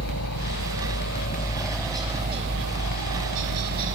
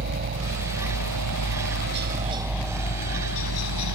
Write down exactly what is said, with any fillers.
(no speech)